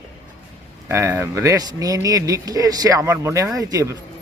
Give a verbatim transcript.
rest নিয়ে নিয়ে লিখলে সে আমার মনে হয় যে